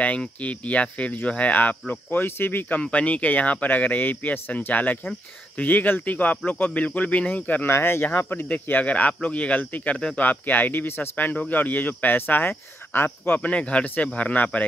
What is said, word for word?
Bank kit या फिर जो है आप लोग कोई सी भी कंपनी के यहाँ पर अगर ए पी एस संचालक हैं तो ये गलती को आप लोग को बिल्कुल भी नहीं करना है। यहाँ पर देखिए, अगर आप लोग ये गलती करते हैं तो आपकी आईडी भी सस्पेंड होगी और ये जो पैसा है आपको अपने घर से भरना पड़ेगा।